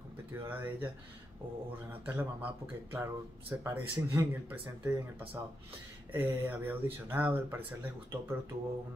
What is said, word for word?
competidora de ella, o, o Renata es la mamá, porque claro, se parecen en el presente y en el pasado. Eh, había audicionado, al parecer les gustó, pero tuvo un